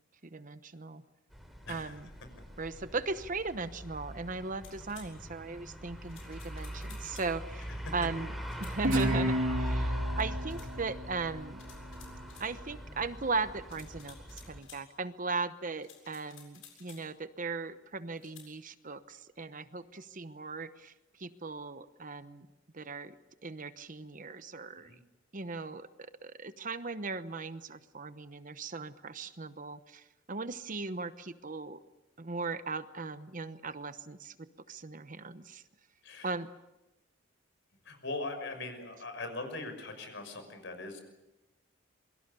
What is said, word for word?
two-dimensional. Um, whereas the book is three-dimensional, and I love design, so I always think in three dimensions. So um, I think that um, I think I'm glad that Barnes and Noble is coming back. I'm glad that um, you know that they're promoting niche books, and I hope to see more people um, that are in their teen years, or you know, a time when their minds are forming and they're so impressionable. I want to see more people, more out, um, young adolescents with books in their hands. Um, Well, I, I mean, I I love that you're touching on something that is